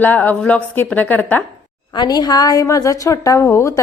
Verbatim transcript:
Vlog skip न करता. आणि हा आहे माझा छोटा भाऊ.